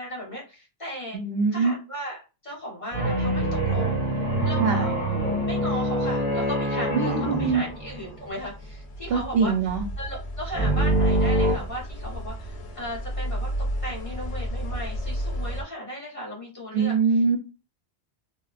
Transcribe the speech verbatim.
อะไรแบบเนี้ย แต่อืถ้าหากม ว่าเจ้าของบ้านอะเขาไม่ตกลง เราค่ก็ะ ไม่ง้อเขาค่ะ เราก็มีทางอเลือก เราก็ไปหาที่อื่น ถูกไหมคะ ที่กเข็าแบบว่า จริงเนาะ เออ เรา เราหาบ้านใหม่ได้เลยค่ะว่า ที่เขาบอกว่า เอ่อ จะเป็นแบบว่าตกแต่งเรโนเวตใหม่ ๆ สวย ๆ เราหาได้เลยค่ะ เรามีตัวอเลือก ืม